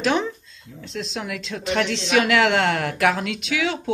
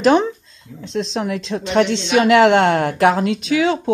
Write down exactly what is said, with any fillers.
C'est une traditionnelle garniture pour